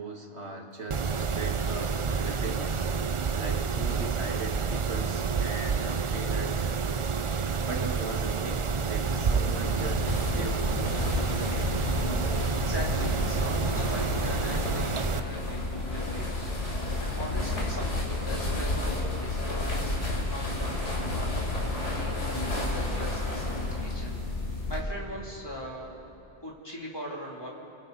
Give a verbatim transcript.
Those are just a bit uh, ridiculous. Like who decided pickles and uh, peanuts? But it was a thing. Like someone just gave exactly some funny and honestly some of the best vegetables is kitchen. My friend once uh, put chili powder on one